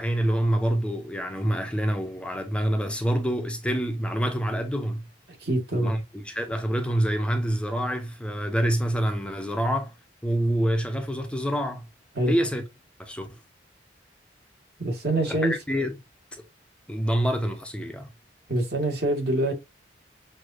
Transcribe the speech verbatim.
عين اللي هم برضو يعني هم اهلنا وعلى دماغنا، بس برضو ستيل معلوماتهم على قدهم. اكيد طبعا. مش هيبقى خبرتهم زي مهندس زراعي في دارس مثلا زراعة وشغال في وزارة الزراعة. ايوه. هي سايبة نفسه. بس انا الحاجات شايف دي دمرت المحاصيل يعني. بس انا شايف دلوقتي